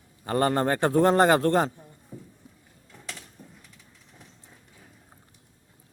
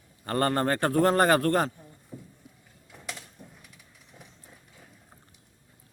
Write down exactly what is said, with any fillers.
আল্লাহর নামে একটা দোকান লাগা দোকান